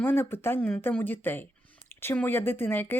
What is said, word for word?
У мене питання на тему дітей. Чи моя дитина, яка